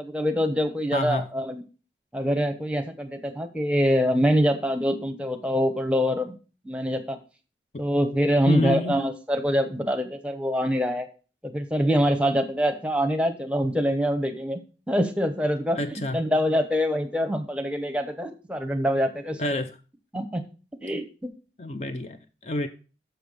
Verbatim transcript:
कभी-कभी तो जब कोई हाँ, ज़्यादा हाँ। अ, अगर कोई ऐसा कर देता था कि मैं नहीं जाता, जो तुमसे होता हो वो कर लो और मैं नहीं जाता। तो फिर हम हुँ, घर हुँ। अ, सर को जब बता देते सर वो आ नहीं रहा है, तो फिर सर भी हमारे साथ जाते थे, अच्छा आ नहीं रहा है, चलो हम चलेंगे, हम देखेंगे। सर उसका अच्छा। डंडा बजाते हुए वहीं से और हम पकड़ के लेके आते थे, सर डंडा बजाते थे उसको। अरे! बढ़िया है। अबे